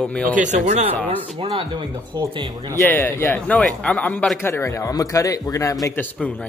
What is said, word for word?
Oatmeal. Okay, so we're not we're, we're not doing the whole thing. We're gonna yeah yeah yeah. No wait, I'm I'm about to cut it right now. I'm gonna cut it. We're gonna make the spoon right.